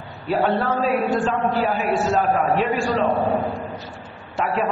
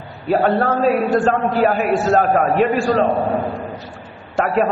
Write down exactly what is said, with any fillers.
ये अल्लाह ने इंतजाम किया है इसलाह का, ये भी सुनो ताकि